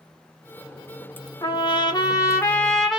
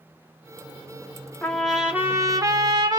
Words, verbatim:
(no speech)